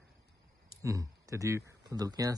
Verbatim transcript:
Hmm, jadi bentuknya